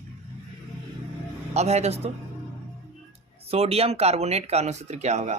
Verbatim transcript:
अब है दोस्तों सोडियम कार्बोनेट का अणु सूत्र क्या होगा।